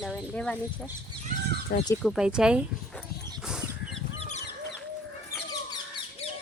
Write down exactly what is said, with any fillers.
હવે લેવાની છે તો ચીકુભાઈ જાય